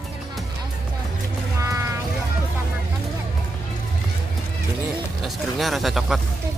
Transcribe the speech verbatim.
Ini es krimnya rasa coklat.